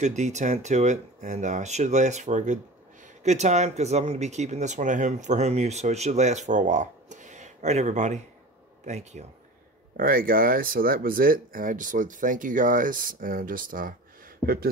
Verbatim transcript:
good detent to it, and uh, should last for a good good time, because I'm going to be keeping this one at home for home use, so it should last for a while. Alright everybody, thank you. Alright guys, so that was it, and I just want to thank you guys, and just uh, hope this